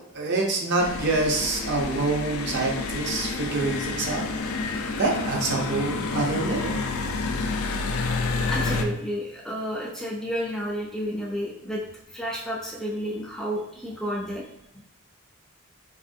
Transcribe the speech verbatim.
It's not just a lone scientist figuring things out. That adds a whole other layer. Absolutely. Uh, it's a dual narrative in a way, with flashbacks revealing how he got there.